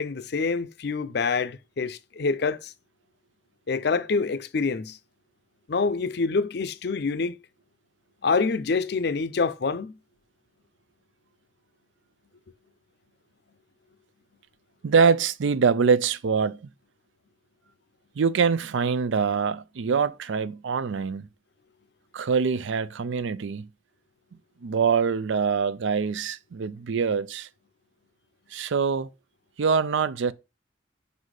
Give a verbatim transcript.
the same few bad hair, haircuts, a collective experience. Now, if you look is too unique, are you just in an each of one? That's the double edged sword. You can find uh, your tribe online, curly hair community, bald uh, guys with beards. So you are not just